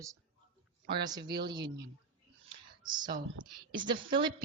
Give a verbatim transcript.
or a civil union. So, is the Philippines